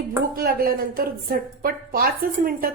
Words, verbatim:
भूक लागल्यानंतर झटपट पाचच मिनिटात